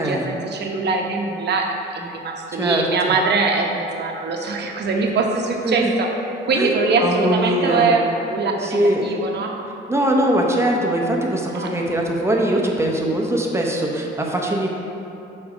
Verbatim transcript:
Eh. senza cellulare né nulla è rimasto lì. Mia Certo. madre pensava: "Non lo so che cosa gli fosse successo", quindi quello lì Mamma assolutamente lo mia. è un lato Sì. negativo, no? No, no, ma certo, ma infatti questa cosa che hai tirato fuori io ci penso molto spesso, la facili